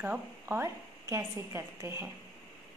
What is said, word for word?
कब और कैसे करते हैं।